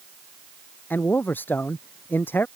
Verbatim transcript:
And Wolverstone, in terror.